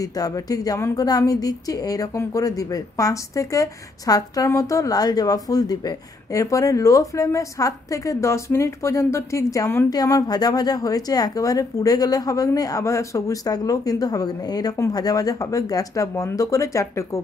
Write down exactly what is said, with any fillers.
দিতে হবে। ঠিক যেমন করে আমি দিচ্ছি এই রকম করে দিবে, পাঁচ থেকে সাতটার মতো লাল জবা ফুল দিবে। এরপরে লো ফ্লেমে সাত থেকে দশ মিনিট পর্যন্ত, ঠিক যেমনটি আমার ভাজা ভাজা হয়েছে, একেবারে পুড়ে গেলে হবে না, আবার সবুজ থাকলেও কিন্তু হবে না, এইরকম ভাজা ভাজা হবে। গ্যাসটা বন্ধ করে চারটে কোপ